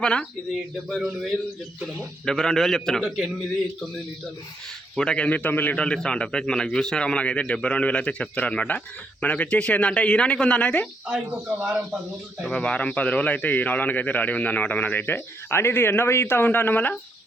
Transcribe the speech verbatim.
ఇది డెబ్బై రెండు వేలు చెప్తున్నాము డెబ్బై రెండు వేలు చెప్తున్నాము ఎనిమిది తొమ్మిది లీటర్లు పూటకి ఎనిమిది తొమ్మిది లీటర్లు ఇస్తా ఉంటాం ఫ్రెండ్స్. మనకు చూసినారా మనకైతే డెబ్బై రెండు వేలు అయితే చెప్తారు అనమాట. మనకు వచ్చేసి ఏంటంటే ఈనానికి ఉందన్న అయితే ఒక వారం పది రోజులు అయితే ఈనాడానికి అయితే రెడీ ఉందన్నమాట మనకైతే. అండ్ ఇది ఎన్నో ఈత ఉంటాను మళ్ళీ